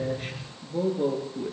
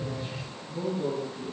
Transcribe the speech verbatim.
bol bol